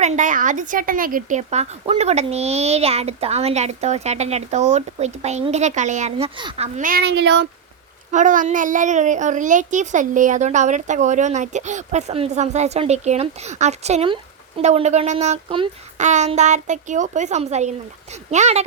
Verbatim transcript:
ഫ്രണ്ടായ ആദിച്ചേട്ടനെ കിട്ടിയപ്പോൾ ഉണ്ണിക്കുട്ടൻ നേരെ അടുത്തോ അവൻ്റെ അടുത്തോ ചേട്ടൻ്റെ അടുത്തോട്ട് പോയിട്ട് ഭയങ്കര കളിയായിരുന്നു. അമ്മയാണെങ്കിലോ അവിടെ വന്ന് എല്ലാവരും റിലേറ്റീവ്സ് അല്ലേ, അതുകൊണ്ട് അവരുടെ അടുത്തൊക്കെ ഓരോന്നായിട്ട് സംസാരിച്ചുകൊണ്ടിരിക്കണം. അച്ഛനും എന്താ ഉണ്ണിക്കുട്ടൻ നോക്കും എന്താ ആരത്തൊക്കെയോ പോയി സംസാരിക്കുന്നുണ്ട്. ഞാൻ